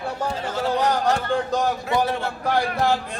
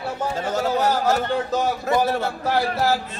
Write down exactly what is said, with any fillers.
Naman nakalawa, underdog, bola ng Titans.